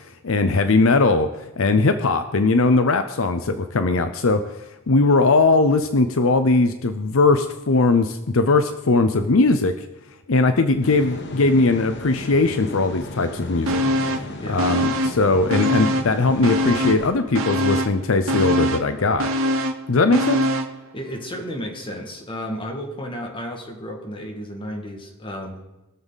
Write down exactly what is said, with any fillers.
and heavy metal and hip hop and, you know, and the rap songs that were coming out. So we were all listening to all these diverse forms, diverse forms of music. And I think it gave, gave me an appreciation for all these types of music. Yeah. Um, so, and, and that helped me appreciate other people's listening tastes the older that I got. Does that make sense? It, it certainly makes sense. Um, I will point out, I also grew up in the eighties and nineties. Um,